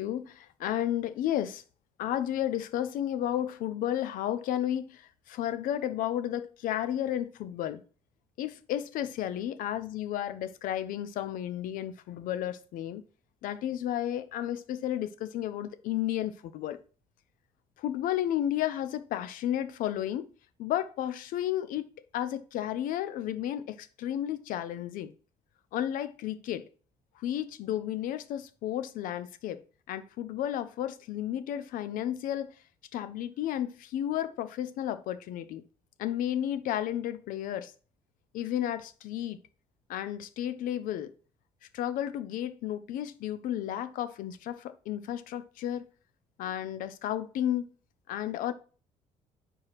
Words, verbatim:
you. And yes, as we are discussing about football, how can we forget about the career in football? If especially as you are describing some Indian footballers' name, that is why I'm especially discussing about the Indian football. Football in India has a passionate following, but pursuing it as a career remain extremely challenging. Unlike cricket, which dominates the sports landscape, and football offers limited financial stability and fewer professional opportunity, and many talented players, even at street and state level, struggle to get noticed due to lack of infra- infrastructure and scouting and or